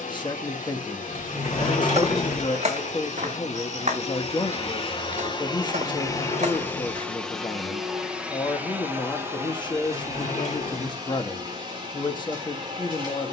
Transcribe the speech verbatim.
Second thinking. According to the bicultural rule that it is our joint work, that he should take a third portion of the diamond, or he would not, for his share should be handed to this brother, who had suffered even more